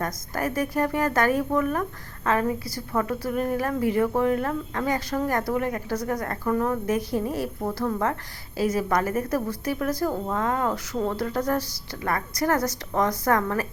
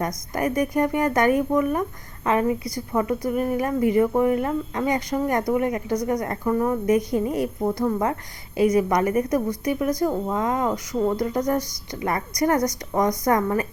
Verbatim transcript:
গাছ। তাই দেখে আমি আর দাঁড়িয়ে পড়লাম আর আমি কিছু ফটো তুলে নিলাম, ভিডিও করে নিলাম। আমি একসঙ্গে এতগুলো ক্যাকটাস গাছ এখনও দেখিনি, এই প্রথমবার। এই যে বালি দেখতে বুঝতেই পেরেছে, ওয়াও সমুদ্রটা জাস্ট লাগছে না, জাস্ট অসাম, মানে